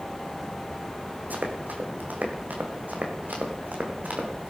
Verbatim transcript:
(no speech)